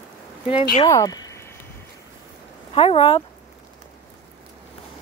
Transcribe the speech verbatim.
Your name's Rob. Hi, Rob.